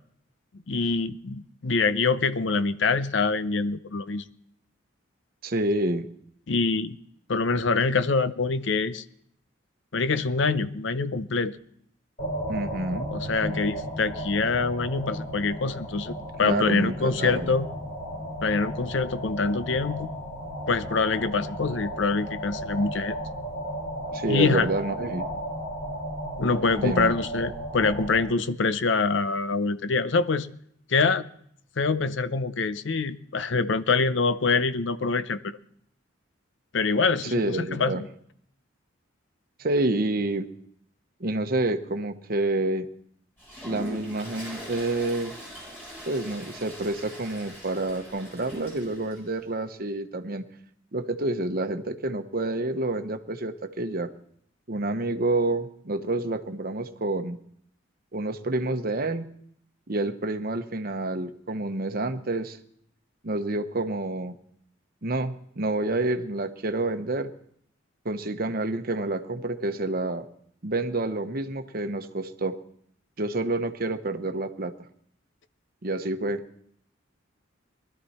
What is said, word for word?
Y diría yo que como la mitad estaba vendiendo por lo mismo. Sí, Y por lo menos ahora en el caso de Bad Bunny, que es, marica, es un año, un año completo. ujú, O sea, que de aquí a un año pasa cualquier cosa. Entonces, para claro, planear un nunca sabe. concierto, planear un concierto con tanto tiempo, pues es probable que pasen cosas y es probable que cancele mucha gente. Sí, Y es ja, verdad, ¿no? Y uno puede comprar, dime. no sé, podría comprar incluso precio a, a boletería. O sea, pues queda feo pensar como que sí, de pronto alguien no va a poder ir y no aprovecha, pero, pero igual, esas Sí, son cosas es que pasan. verdad. Sí, y, y no sé, como que la misma gente pues no, se presta como para comprarlas y luego venderlas y también lo que tú dices, la gente que no puede ir lo vende a precio de taquilla. Un amigo, nosotros la compramos con unos primos de él y el primo al final, como un mes antes, nos dio como, no, no voy a ir, la quiero vender, consígame a alguien que me la compre, que se la vendo a lo mismo que nos costó. Yo solo no quiero perder la plata. Y así fue.